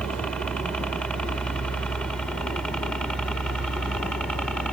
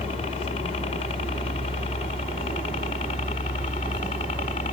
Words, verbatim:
(no speech)